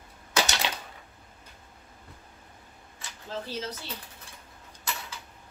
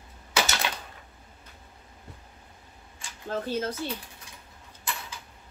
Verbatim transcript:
Malaki na si.